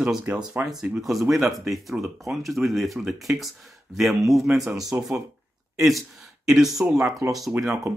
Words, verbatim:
those girls fighting, because the way that they throw the punches, the way that they throw the kicks, their movements and so forth, it's, it is so lackluster within our